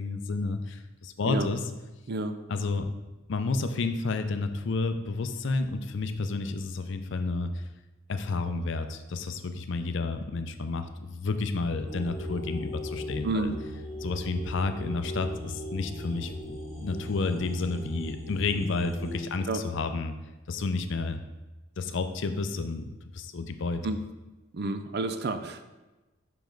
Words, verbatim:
Sinne des Ja, Wortes. ja. Also, man muss auf jeden Fall der Natur bewusst sein und für mich persönlich ist es auf jeden Fall 'ne Erfahrung wert, dass das wirklich mal jeder Mensch mal macht, wirklich mal der Natur gegenüberzustehen, weil Mhm. so was wie 'n Park in der Stadt ist nicht für mich Natur in dem Sinne wie im Regenwald wirklich Angst Ja. zu haben, dass du nicht mehr das Raubtier bist, sondern du bist so die Beute. Mhm. Mhm. Alles klar.